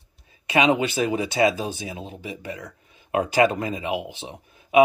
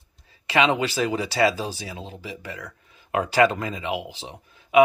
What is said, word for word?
Kind of wish they would have tabbed those in a little bit better, or tabbed them in at all. So.